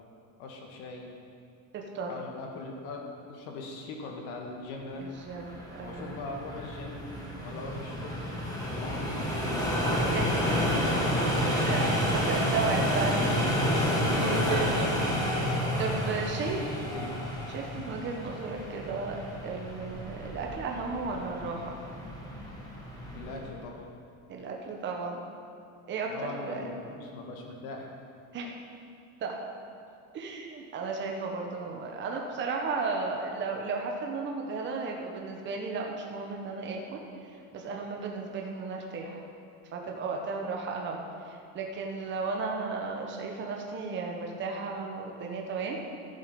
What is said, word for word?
اشرب شاي. تفطر. آ- اكل آ- اشرب الشيكر بتاع الجيم ده. الجيم. واشوف بقى اروح الجيم ولا اروح الشغل. طب شايف شايف من وجهة نظرك كده ال- الأكل أهم ولا الراحة؟ الاكل طبعا. الأكل طبعا. ايه أكتر؟ اه الواحد ما بياكلش ما بقاش مرتاح. صح. أنا شايفة برضو، أنا بصراحة لو لو حاسة إن أنا مجهدة هيبقى بالنسبة لي لأ، مش مهم إن أنا آكل، بس أهم بالنسبة لي إن أنا أرتاح، فهتبقى وقتها الراحة أهم. لكن لو أنا شايفة نفسي مرتاحة والدنيا تمام